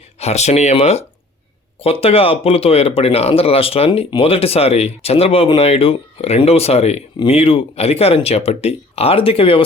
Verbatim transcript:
హర్షణీయమా? కొత్తగా అప్పులతో ఏర్పడిన ఆంధ్ర రాష్ట్రాన్ని మొదటిసారి చంద్రబాబు నాయుడు, రెండవసారి మీరు అధికారం చేపట్టి ఆర్థిక వ్యవస్థ